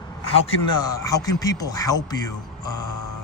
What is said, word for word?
how can uh, how can people help you? Uh,